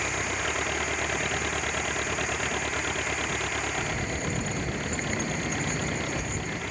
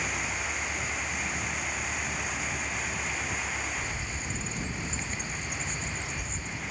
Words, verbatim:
(no speech)